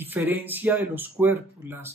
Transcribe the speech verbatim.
diferencia de los cuerpos, las